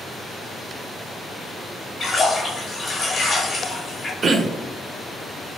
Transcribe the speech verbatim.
(no speech)